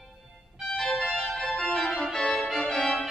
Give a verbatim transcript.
(no speech)